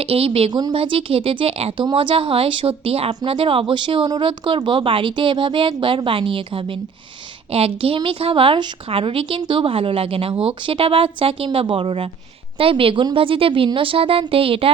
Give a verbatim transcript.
এই বেগুন ভাজি খেতে যে এত মজা হয় সত্যি আপনাদের অবশ্যই অনুরোধ করব বাড়িতে এভাবে একবার বানিয়ে খাবেন। একঘেয়েমি খাবার কারোরই কিন্তু ভালো লাগে না, হোক সেটা বাচ্চা কিংবা বড়রা। তাই বেগুন ভাজিতে ভিন্ন স্বাদ আনতে এটা